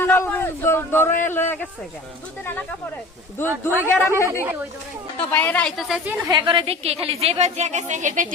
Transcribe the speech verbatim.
তো বাইরে আইতো চাইছেন হয়ে করে দেখি খালি যে গেছে